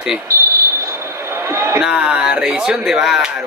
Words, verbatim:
Sí. Una revisión de bar.